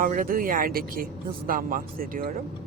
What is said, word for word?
kavradığı yerdeki hızdan bahsediyorum.